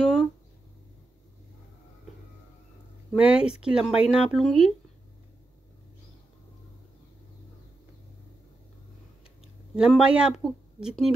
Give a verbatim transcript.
तो मैं इसकी लंबाई नाप लूँगी। लंबाई आपको जितनी